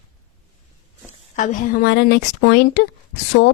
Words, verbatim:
अब है हमारा नेक्स्ट पॉइंट, सौ